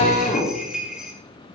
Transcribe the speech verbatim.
(no speech)